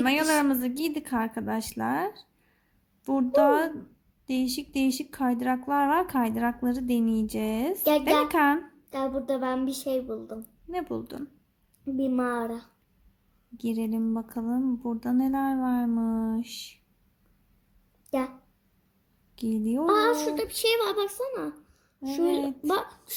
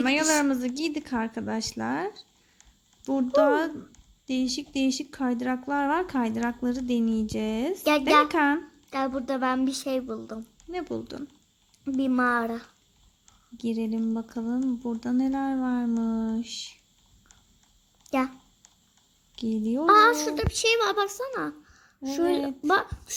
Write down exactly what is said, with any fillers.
Mayolarımızı giydik arkadaşlar. Burada değişik değişik kaydıraklar var. Kaydırakları deneyeceğiz. Gel, Değil gel. mi Kan? Gel, burada ben bir şey buldum. Ne buldun? Bir mağara. Girelim bakalım. Burada neler varmış. Gel. Geliyor. Aa, şurada bir şey var, baksana. Evet. Şöyle bak.